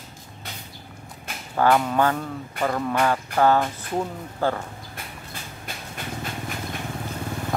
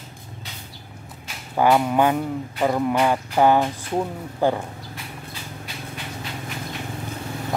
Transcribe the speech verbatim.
Taman Permata Sunter.